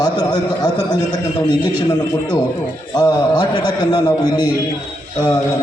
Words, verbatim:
ಆ ಥರ ಆ ಥರದಲ್ಲಿರ್ತಕ್ಕಂಥ ಒಂದು ಇಂಜೆಕ್ಷನನ್ನು ಕೊಟ್ಟು ಆ ಹಾರ್ಟ್ ಅಟ್ಯಾಕನ್ನು ನಾವು ಇಲ್ಲಿ